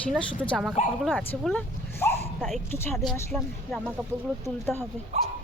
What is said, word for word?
না শুধু জামা কাপড়গুলো আছে বলে তা একটু ছাদে আসলাম, জামা কাপড়গুলো তুলতে হবে।